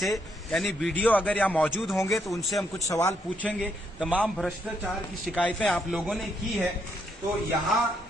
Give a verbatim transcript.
यानी वीडियो अगर यहाँ मौजूद होंगे तो उनसे हम कुछ सवाल पूछेंगे। तमाम भ्रष्टाचार की शिकायतें आप लोगों ने की है, तो यहाँ